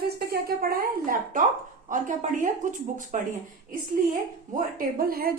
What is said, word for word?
इस पे क्या क्या पड़ा है, लैपटॉप और क्या पड़ी है, कुछ बुक्स पड़ी हैं, इसलिए वो टेबल है